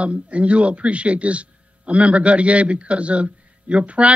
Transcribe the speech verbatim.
Um, and you will appreciate this, uh, Member Gautier, because of your prior